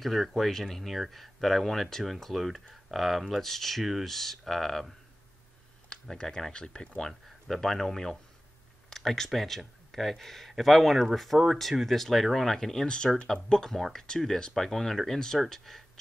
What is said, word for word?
particular equation in here that I wanted to include. Um, let's choose, uh, I think I can actually pick one, the binomial expansion. Okay, if I want to refer to this later on, I can insert a bookmark to this by going under Insert,